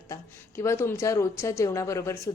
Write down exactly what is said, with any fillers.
शकता किंवा तुमच्या रोजच्या जेवणाबरोबर सुद्धा